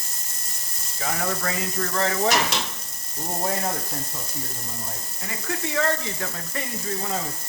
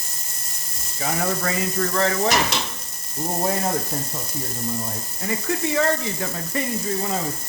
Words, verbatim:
Got another brain injury right away. Blew away another ten plus years of my life. And it could be argued that my brain injury when I was